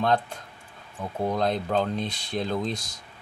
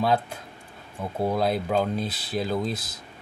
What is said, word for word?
matte o kulay brownish yellowish